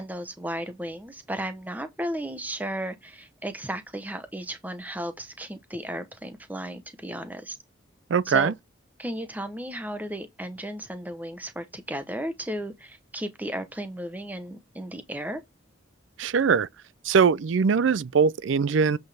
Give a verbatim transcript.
those wide wings, but I'm not really sure exactly how each one helps keep the airplane flying, to be honest. Okay. So, can you tell me how do the engines and the wings work together to keep the airplane moving in in the air? Sure. So you notice both engine